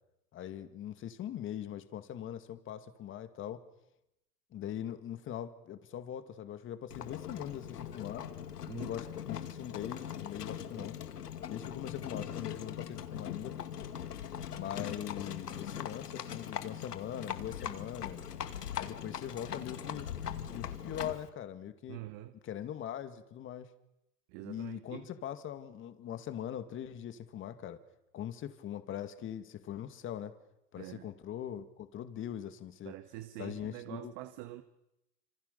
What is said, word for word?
Aí, não sei se um mês, mas tipo uma semana, assim, eu passo sem fumar e tal. Daí, no, no final, a pessoa volta, sabe? Eu acho que eu já passei duas semanas assim sem fumar. Eu não gosto de como se fosse um mês, um mês, acho que não. Desde que eu comecei a fumar, acho que eu não passei sem fumar ainda. Mas esse lance, assim, de uma semana, duas semanas, aí depois você volta meio que, meio que pior, né, cara? Meio que Uhum. querendo mais e tudo mais. E Exatamente. quando você E, passa um- uma semana ou três dias sem fumar, cara, quando você fuma, parece que você foi no céu, né? Parece que você é, encontrou, encontrou Deus, assim, você parece que você tá sente o diante negócio do. passando.